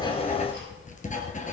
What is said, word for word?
(no speech)